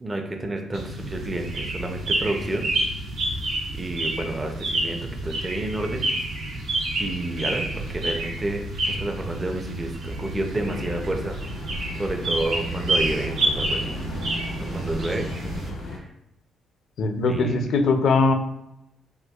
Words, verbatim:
No hay que tener tanto servicio al cliente, solamente producción y bueno, abastecimiento, que todo esté bien en orden y ya, porque realmente las plataformas de domicilios han cogido demasiada fuerza, sobre todo cuando hay eventos o algo así, o cuando llueve. Sí, lo que sí es Y que toca